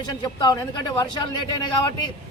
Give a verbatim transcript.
చెప్తా ఉన్నాను, ఎందుకంటే వర్షాలు లేట్ అయినాయి కాబట్టి